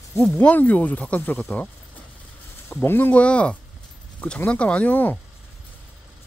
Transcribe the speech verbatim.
뭐 뭐하는겨 저 닭가슴살 갖다. 그 먹는 거야. 그 장난감 아니여.